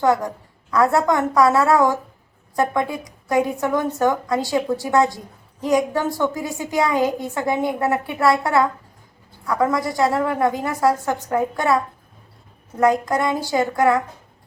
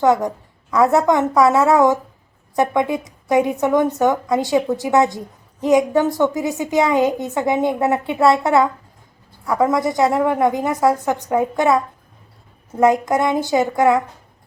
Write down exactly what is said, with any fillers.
स्वागत. आज आपण पाहणार आहोत चटपटीत कैरीचं लोणचं आणि शेपूची भाजी. ही एकदम सोपी रेसिपी आहे. ही सगळ्यांनी एकदा नक्की ट्राय करा. आपण माझ्या चॅनलवर नवीन असाल सबस्क्राईब करा, लाईक करा आणि शेअर करा.